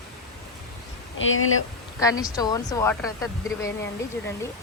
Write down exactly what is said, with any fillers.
ఏమీ లేవు కానీ స్టోన్స్ వాటర్ అయితే అదిరిపోయినాయండి చూడండి.